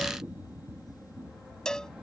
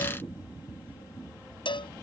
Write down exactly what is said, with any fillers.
(no speech)